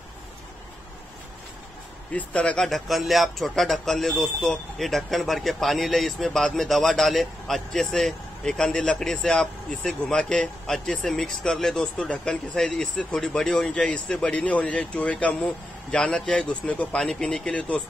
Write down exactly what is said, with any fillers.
इस तरह का ढक्कन ले, आप छोटा ढक्कन ले दोस्तों। ये ढक्कन भर के पानी ले, इसमें बाद में दवा डाले, अच्छे से एक आंधी लकड़ी से आप इसे घुमा के अच्छे से मिक्स कर ले दोस्तों। ढक्कन की साइज इससे थोड़ी बड़ी होनी चाहिए, इससे बड़ी नहीं होनी चाहिए। चूहे का मुंह जाना चाहिए घुसने को पानी पीने के लिए दोस्तों।